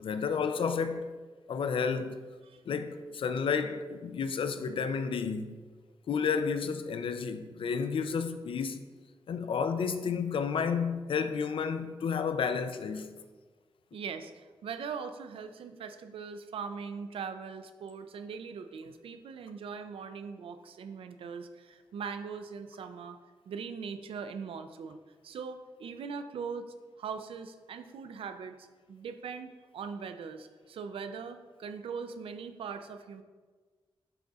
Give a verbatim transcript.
Weather also affect our health. Like sunlight gives us vitamin D, cool air gives us energy, rain gives us peace, and all these things combined help human to have a balanced life. Yes, weather also helps in festivals, farming, travel, sports, and daily routines. People enjoy morning walks in winters, mangoes in summer, green nature in monsoon. So, even our clothes, houses, and food habits depend on weathers. So, weather controls many parts of human.